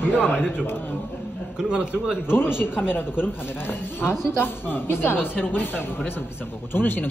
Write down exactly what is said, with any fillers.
기대가 많이 됐죠. 어. 그런 거 하나 들고 다니면 좋을 것 같아요. 종윤 씨 카메라도 그런 카메라예요. 아 진짜? 어, 비싸. 새로 그립다고 그래서 비싼 거고 종윤 씨는